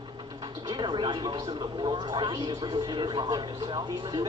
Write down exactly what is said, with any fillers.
Did you know ninety percent of the world's largest supercomputers run on yourself?